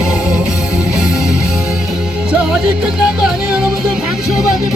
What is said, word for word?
자, 아직 끝난 거 아니에요, 여러분들. 방시호 반님